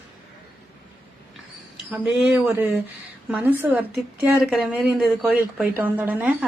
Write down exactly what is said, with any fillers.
அப்படியே ஒரு மனசு ஒரு திருப்தியா இருக்கிற மாரி இந்த கோயிலுக்கு போயிட்டு வந்த உடனே